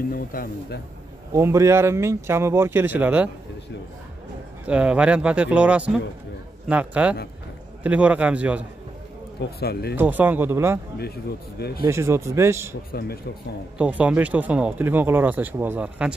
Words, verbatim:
O'tamizda o'n bir yarim ming kami bor kelishiladi. Variant batir qilaverasizmi? Naqqa. Telefon raqamingizni yozing. to'qsonlik to'qson kodi bilan besh yuz o'ttiz besh besh yuz o'ttiz besh to'qson besh to'qson olti to'qson besh to'qson olti telefon qilaverasizlar ishqibozlar.